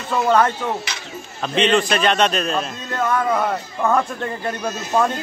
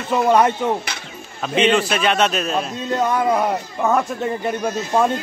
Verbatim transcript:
सौ अढ़ाई सौ अब बिल उससे ज्यादा दे दे रहे हैं। बिल आ रहा है, कहाँ से देंगे गरीब आदमी? पानी